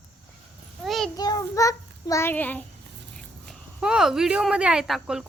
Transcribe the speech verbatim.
Video बघ बरं. हो व्हिडिओ मध्ये आहेत अक्कलकोट.